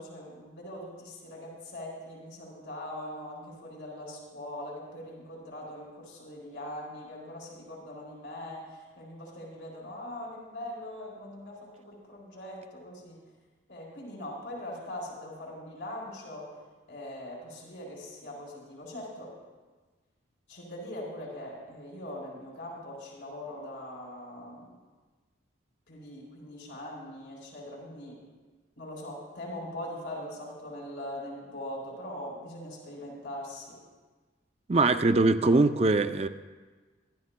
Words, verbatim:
cioè, vedevo tutti questi ragazzetti che mi salutavano anche fuori dalla scuola, che poi ho rincontrato nel corso degli anni, che ancora si ricordano di me, e ogni volta che mi vedono, ah che bello, quando abbiamo fatto quel progetto, così. Eh, quindi no, poi in realtà se devo fare un bilancio eh, posso dire che sia positivo. Certo, c'è da dire pure che io nel mio campo ci lavoro da più di quindici anni, eccetera, quindi non lo so, temo un po' di fare un salto nel, nel vuoto, però bisogna sperimentarsi. Ma credo che comunque